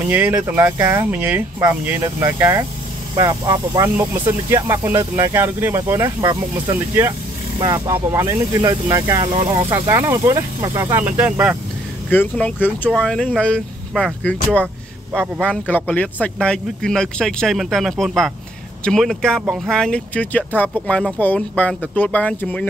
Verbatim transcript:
mình nơi tầm lá cá mình mà mình nơi tầm lá cá mà ọp văn một mình sinh được chết mà con nơi tầm lá cá được cái này mà thôi đấy mà một mình sinh được chết mà ọp văn ấy nó cứ nơi tầm lá cá nó họ sạt giá nó mà thôi đấy mà sạt giá mình trên bà hướng không nóng hướng cho những nơi mà hướng cho ọp văn cái lọc cái liệt sạch đây với cứ nơi xây xây mình tên mà thôi bà chỉ muốn là ca bằng hai ní chưa chuyện thà phục mày mà phone bàn từ tôi ban chỉ muốn